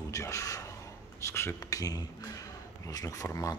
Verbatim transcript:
tudzież skrzypki różnych formatów.